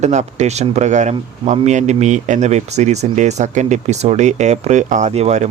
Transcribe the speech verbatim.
updation പ്രകാരം mummy and me എന്ന web സീരീസിൻ്റെ second episode April ആദ്യവാരം